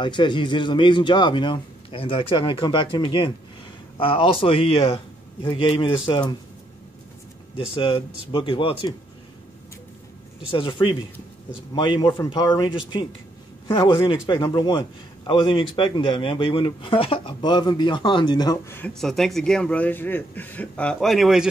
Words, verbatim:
Like I said, he did an amazing job, you know, and like I said, I'm going to come back to him again. Uh, also, he uh, he gave me this um, this, uh, this book as well too, just as a freebie. It's Mighty Morphin Power Rangers Pink. I wasn't even expecting number one. I wasn't even expecting that, man, but he went above and beyond, you know. So thanks again, brother. Shit. Uh, well, anyways, just